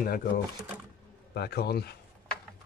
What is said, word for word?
Now go back on.